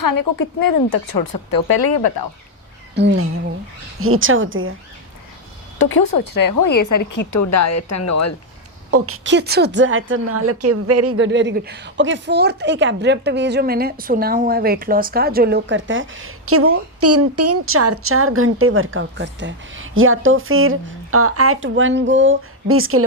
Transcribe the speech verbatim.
खाने को कितने दिन तक छोड़ सकते हो, पहले ये बताओ। नहीं, वो इच्छा होती है। तो क्यों सोच रहे हो ये सारी keto diet and all? Okay, keto diet and all, okay, very good very good. Okay, fourth एक एब्रप्ट वे जो मैंने सुना हुआ है वेट लॉस का, जो लोग करते हैं कि वो तीन तीन चार चार घंटे वर्कआउट करते हैं, या तो फिर एट वन गो बीस किलो